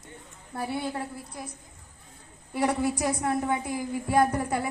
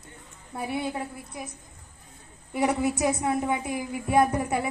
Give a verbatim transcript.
మరియు ఇక్కడికి విచ్చేసి ఇక్కడికి విచ్చేసినటువంటి విద్యార్థుల తల్లి